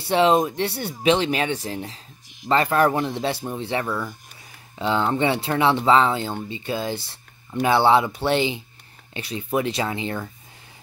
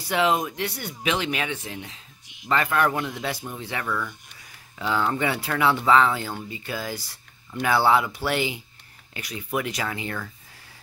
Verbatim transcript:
So, this is Billy Madison. By far one of the best movies ever. Uh, I'm going to turn down the volume because I'm not allowed to play, actually, footage on here.